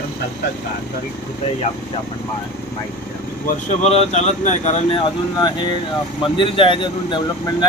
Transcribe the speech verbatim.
चालतात का तरी कुठे याविषयी आपण माहिती वर्षभर चालत नाही, कारण अजून हे मंदिर जे आहे ते अजून डेव्हलपमेंट नाही.